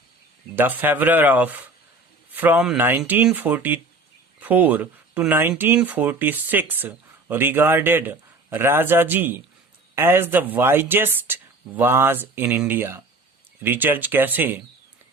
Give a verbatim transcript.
The February of from nineteen forty-four to nineteen forty-six regarded Rajaji as the wisest was in India. Recharge कैसे?